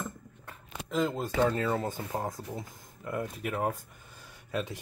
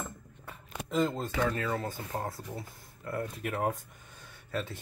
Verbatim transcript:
it was darn near almost impossible uh, to get off. Had to